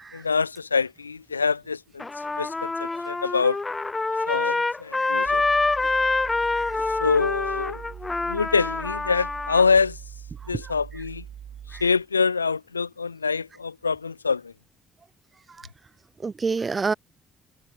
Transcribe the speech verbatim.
in our society they have this mis- misconception about songs and music. So, you tell me that how has this hobby shaped your outlook on life or problem solving? Okay.